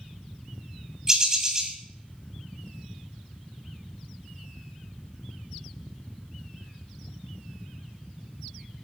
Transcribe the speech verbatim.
(no speech)